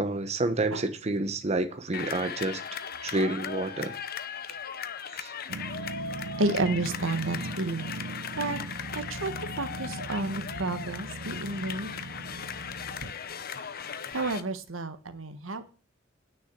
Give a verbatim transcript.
Uh, sometimes it feels like we are just trading water. I understand that feeling, but I try to focus on the progress being made, however slow. I mean, how